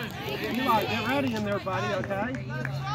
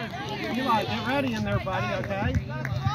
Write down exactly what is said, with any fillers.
Eli, get ready in there, buddy, okay?